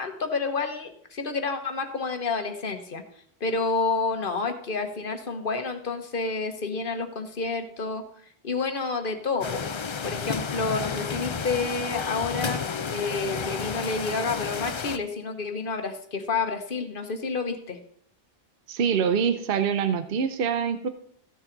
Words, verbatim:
tanto, pero igual siento que era más como de mi adolescencia. Pero no, es que al final son buenos, entonces se llenan los conciertos y bueno, de todo, po. Por ejemplo, no sé si viste ahora eh, que vino Lady Gaga, pero no a Chile, sino que vino a Bras- que fue a Brasil, no sé si lo viste. Sí, lo vi, salió en las noticias, incluso.